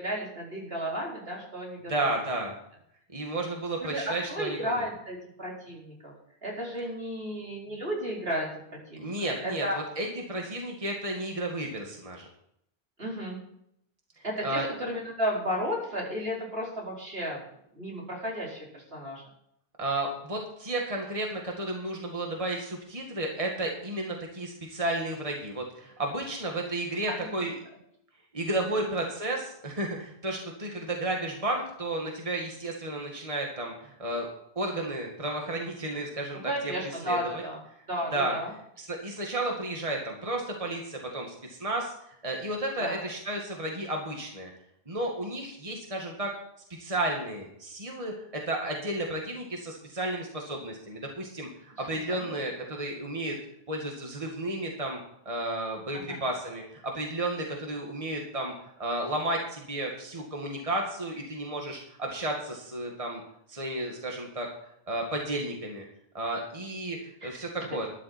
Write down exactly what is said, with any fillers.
Появлялись над их головами, да, что они Да, говорят. да. И можно было Скажи, а прочитать, что кто они говорят. играет за этих противников? Это же не не люди играют за противников, Нет, нет, это вот эти противники- это не игровые персонажи. Мгм. Это те, с А которыми надо бороться, или это просто вообще мимо проходящие персонажи? А, вот те конкретно, которым нужно было добавить субтитры- это именно такие специальные враги. Вот обычно в этой игре такой игровой процесс, то, что ты, когда грабишь банк, то на тебя, естественно, начинают там, э, органы правоохранительные, скажем Ну так, тя конечно, преследовать. да-да-да. Да. Да-да-да. Сна и сначала приезжает там просто полиция, потом спецназ, э, и вот это это Да. считаются враги обычные. Но у них есть, скажем так, специальные силы. Это отдельные противники со специальными способностями. Допустим, определенные, которые умеют пользоваться взрывными там, э, Ага. боеприпасами, определенные, которые умеют там, э, ломать тебе всю коммуникацию, и ты не можешь общаться с там своими, скажем так, э, подельниками, а, и всё такое.